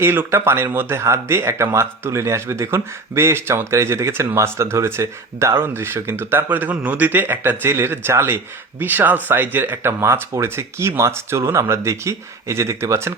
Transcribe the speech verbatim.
এই লোকটা পানির মধ্যে হাত দিয়ে একটা মাছ তুলে নিয়ে আসবে। দেখুন বেশ চমৎকার, এই যে দেখেছেন মাছটা ধরেছে, দারুণ দৃশ্য কিন্তু। তারপরে দেখুন নদীতে একটা জেলের জালে বিশাল সাইজের একটা মাছ পড়েছে। কি মাছ চলুন আমরা দেখি। এই যে দেখতে পাচ্ছেন